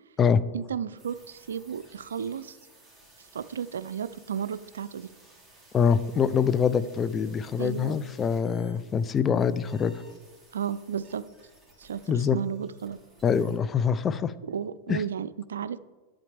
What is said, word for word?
اه. انت المفروض تسيبه يخلص فترة العياط والتمرد بتاعته دي. اه، نو- نوبة غضب بي- ايوه. بيخرجها ف... فنسيبه عادي يخرجها. اه بالظبط، شاطر، اسمها بالظبط. نوبة غضب. ايوه انا و- ويعني انت عارف